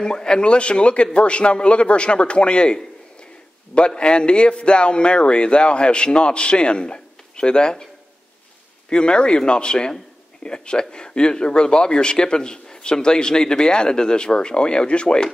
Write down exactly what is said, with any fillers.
And listen, look at verse number, look at verse number twenty-eight. But, and if thou marry, thou hast not sinned. See that? If you marry, you've not sinned. You say, Brother Bob, you're skipping some things need to be added to this verse. Oh yeah, well, just wait.